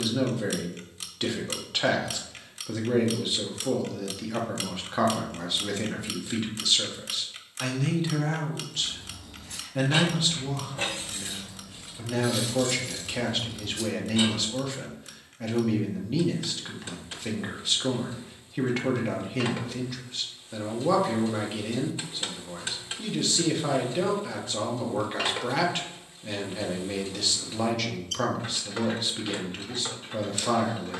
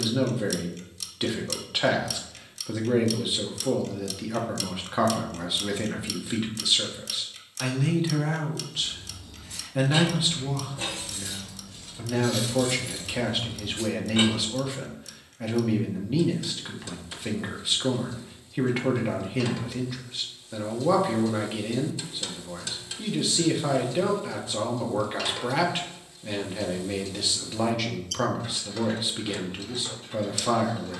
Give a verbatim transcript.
It was no very difficult task, for the grave was so full that the uppermost coffin was within a few feet of the surface. I laid her out, and I must walk now. But now that fortune had cast in his way a nameless orphan, at whom even the meanest could point the finger of scorn, he retorted on him with interest. "Then I'll whop you when I get in," said the voice. "You just see if I don't, that's all, my workhouse brat." And having made this obliging promise, the voice began to whistle by the fire with